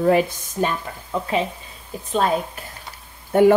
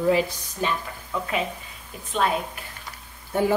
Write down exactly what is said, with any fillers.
red snapper. Okay, it's like the